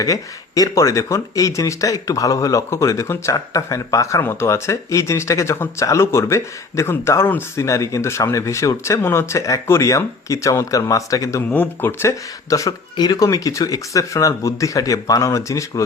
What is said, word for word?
এরপরে দেখুন এই জিনিসটা একটু ভালোভাবে লক্ষ্য করে দেখুন, চারটা ফ্যান পাখার মতো আছে। এই জিনিসটাকে যখন চালু করবে দেখুন দারুণ সিনারি কিন্তু সামনে ভেসে উঠছে, মনে হচ্ছে অ্যাকোরিয়াম, কি চমৎকার, মাছটা কিন্তু মুভ করছে। দর্শক এইরকমই কিছু এক্সেপশনাল বুদ্ধি খাটিয়ে বানানো জিনিসগুলো